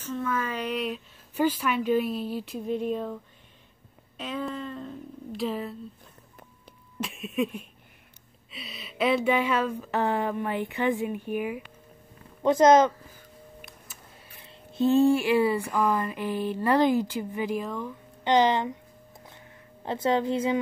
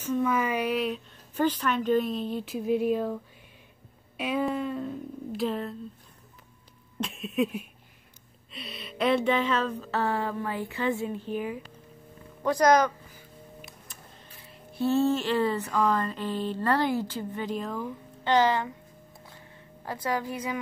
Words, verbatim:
This is my first time doing a YouTube video, and uh, and I have uh, my cousin here. What's up? He is on another YouTube video. Um, what's up? He's in